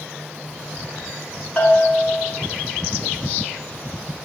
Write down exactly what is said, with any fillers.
(no speech)